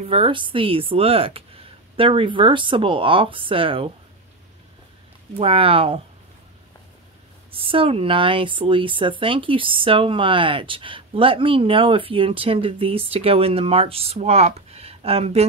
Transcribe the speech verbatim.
Reverse these. Look. They're reversible also. Wow. So nice, Lisa. Thank you so much. Let me know if you intended these to go in the March swap um, bin